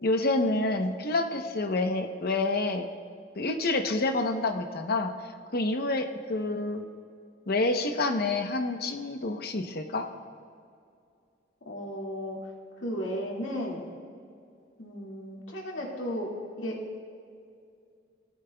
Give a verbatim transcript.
요새는 필라테스 외에 외에 그 일 주일에 두세 번 한다고 했잖아. 그 이후에 그 외 시간에 하는 취미도 혹시 있을까? 어 그 외에는 음 최근에 또 이게